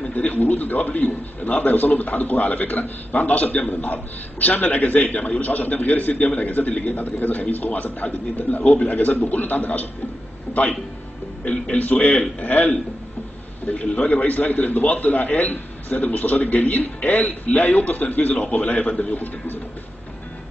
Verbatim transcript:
من تاريخ ورود الجواب ليهم النهارده هيوصلوا لاتحاد الكوره على فكره، فعنده عشرة ايام من النهارده وشامله الاجازات، يعني ما يقولوش عشرة ايام غير الست ايام الاجازات اللي جايه، عندك اجازه خميس جمعه سبت حد اثنين، لا هو بالاجازات بكله انت عندك عشرة ايام. طيب السؤال، هل الراجل رئيس لجنه الانضباط طلع قال السيد المستشار الجليل قال لا يوقف تنفيذ العقوبه؟ لا يا فندم يوقف تنفيذ العقوبه.